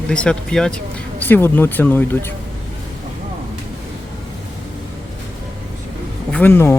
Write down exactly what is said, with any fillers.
п'ятдесят п'ять. Всі в одну ціну йдуть. Вино